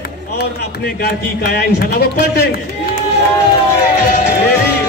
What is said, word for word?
और अपने घर की काया इंशाल्लाह वो पलटेंगे।